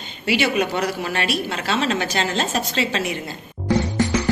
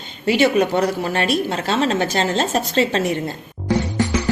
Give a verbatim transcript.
வீடியோக்குள்ளே போகிறதுக்கு முன்னாடி மறக்காமல் நம்ம சேனலை சப்ஸ்கிரைப் பண்ணிடுங்க.